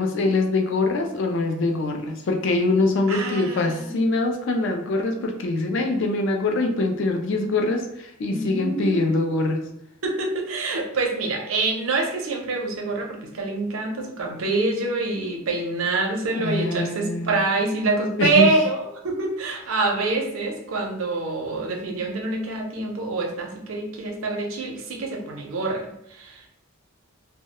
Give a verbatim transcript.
¿Él es de gorras o no es de gorras? Porque hay unos hombres que fascinados con las gorras porque dicen, ay, deme una gorra y pueden tener diez gorras y siguen pidiendo gorras. Pues mira, eh, no es que siempre use gorra porque es que a él le encanta su cabello y peinárselo y echarse Ah, sprays y la cosa, pero a veces cuando definitivamente no le queda tiempo o está así que quiere estar de chill, sí que se pone gorra.